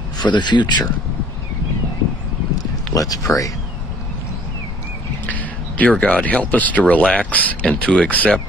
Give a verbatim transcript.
for the future. Let's pray. Dear God, help us to relax and to accept